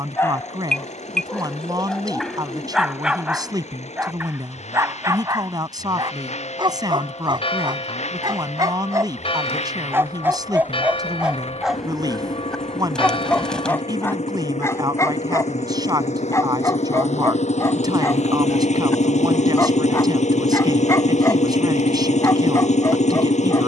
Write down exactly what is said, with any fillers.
brought Greg, with one long leap out of the chair where he was sleeping, to the window. When he called out softly, the sound brought Greg, with one long leap out of the chair where he was sleeping, to the window. Relief, wonder, and even a gleam of outright happiness shot into the eyes of John Mark. The time had almost come for one desperate attempt to escape, and he was ready to shoot to kill, but to get either